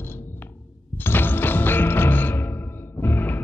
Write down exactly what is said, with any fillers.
(no speech)